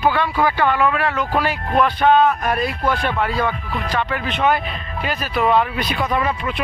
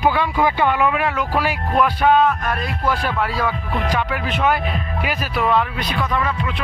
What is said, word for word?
Programme খুব একটা ভালো হবে না, লক্ষ্য নেই, কুয়াশা, আর এই কুয়াশা বাড়ি যাওয়া খুব চাপের বিষয়, ঠিক আছে। তো আর বেশি কথা হবে না, প্রচুর